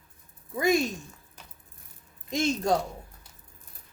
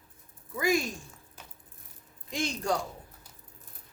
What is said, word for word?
greed, ego,